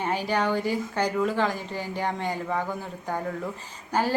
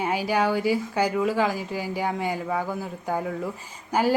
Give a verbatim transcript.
അതിൻ്റെ ആ ഒരു കരുള് കളഞ്ഞിട്ട് അതിൻ്റെ ആ മേൽഭാഗം ഒന്ന് എടുത്താലുള്ളൂ. നല്ല